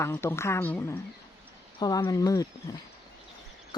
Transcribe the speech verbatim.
ฝั่งตรงข้ามนู้นนะเพราะว่ามันมืดนะ